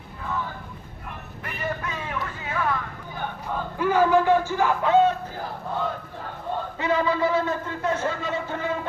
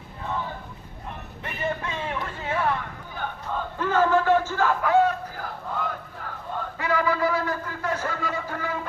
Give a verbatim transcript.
বিনা মন্ডল বিনা মন্ডলের নেতৃত্বে সৈন্য